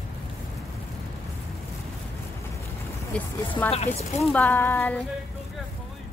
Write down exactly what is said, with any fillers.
This is Marquez Pumbal.